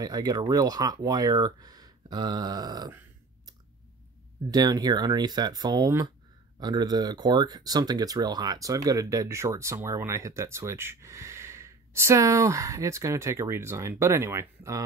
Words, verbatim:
I, I get a real hot wire uh, down here underneath that foam, under the cork. Something gets real hot. So I've got a dead short somewhere when I hit that switch. So it's going to take a redesign. But anyway, um,